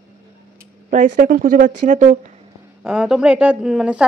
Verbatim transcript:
প্রাইসটা এখন খুঁজে পাচ্ছি না, তো তোমরা এটা মানে